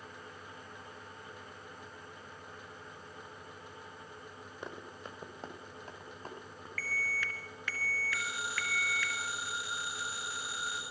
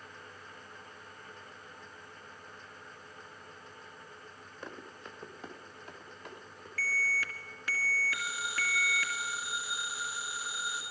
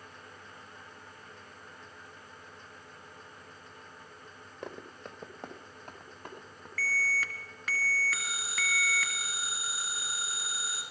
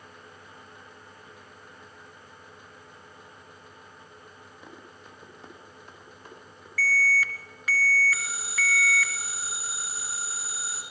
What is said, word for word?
(no speech)